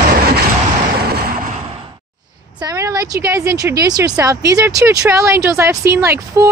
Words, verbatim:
So I'm going to let you guys introduce yourself. These are two trail angels. I've seen like four